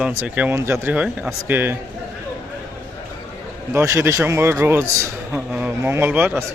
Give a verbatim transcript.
লঞ্চে কেমন যাত্রী হয়। আজকে দশই ডিসেম্বর রোজ মঙ্গলবার।